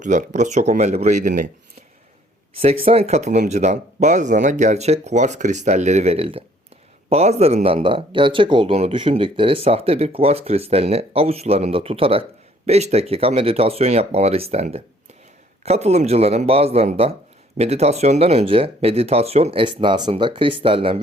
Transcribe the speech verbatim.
Güzel. Burası çok omelli. Burayı dinleyin. seksen katılımcıdan bazılarına gerçek kuvars kristalleri verildi. Bazılarından da gerçek olduğunu düşündükleri sahte bir kuvars kristalini avuçlarında tutarak beş dakika meditasyon yapmaları istendi. Katılımcıların bazılarında meditasyondan önce meditasyon esnasında kristalden